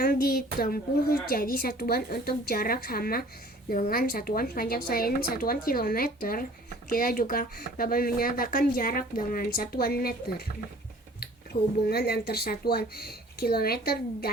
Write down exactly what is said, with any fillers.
yang ditempuh jadi satuan untuk jarak sama dengan satuan panjang. Selain satuan kilometer, kita juga dapat menyatakan jarak dengan satuan meter. Hubungan antar satuan kilometer dan